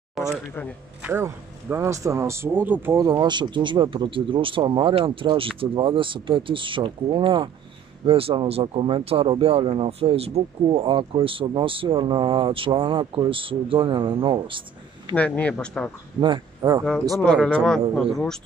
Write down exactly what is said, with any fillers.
Evo, danas ste na sudu povodom vaše tužbe protiv društva Marijan, tražite dvadeset pet tisuća kuna vezano za komentar objavljen na Facebooku, a koji se odnosio na članak koji su donijele Novosti. Ne, nije baš tako. Ne, evo, ispravite me. Vrlo relevantno društvo.